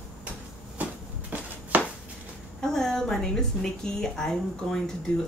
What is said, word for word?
Hello, my name is Nikki. I'm going to do